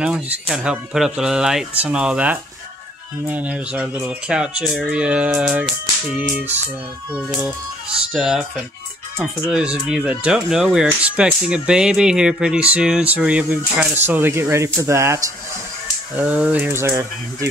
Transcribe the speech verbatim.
You know, just kind of help put up the lights and all that. And then here's our little couch area, got the piece, uh, cool little stuff. And um, for those of you that don't know, we are expecting a baby here pretty soon, so we're going to try to slowly get ready for that. Oh, here's our